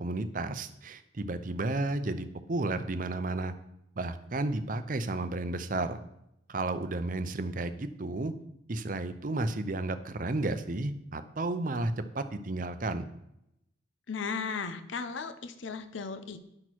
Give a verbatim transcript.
komunitas tiba-tiba jadi populer di mana-mana, bahkan dipakai sama brand besar. Kalau udah mainstream kayak gitu, istilah itu masih dianggap keren nggak sih? Atau malah cepat ditinggalkan? Nah, kalau istilah gaul itu